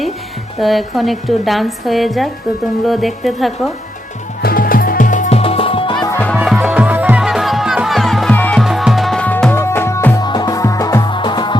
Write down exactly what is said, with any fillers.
তো এখন একটু ডান্স হয়ে যাক, তো তোমরাও দেখতে থাকো।